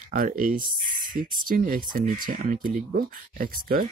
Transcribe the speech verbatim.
আর এই sixteen x এর নিচে আমি কি লিখব, এক্স স্কয়ার